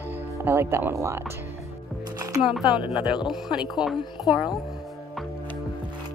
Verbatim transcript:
I like that one a lot. Mom found another little honeycomb coral.